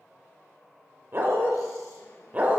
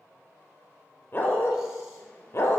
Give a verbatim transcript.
(no speech)